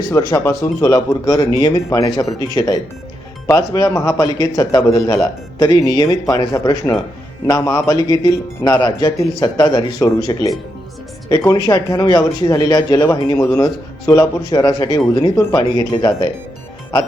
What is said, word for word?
वीस वर्षापासून सोलापूरकर नियमित पाण्याच्या प्रतीक्षेत आहेत. पाच वेळा महापालिकेत सत्ता बदल झाला तरी नियमित पाण्याचा प्रश्न ना महापालिकेतील ना राज्यातील सत्ताधारी सोडवू शकले. एकोणीसशे अठ्ठ्याण्णव या वर्षी झालेल्या जलवाहिनीमधूनच सोलापूर शहरासाठी उजनीतून पाणी घेतले जात आहे.